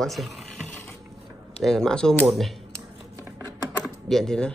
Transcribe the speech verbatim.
Đây là mã số một này. Điện thì nó